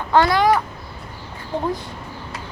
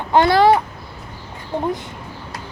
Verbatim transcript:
Ana. Oy.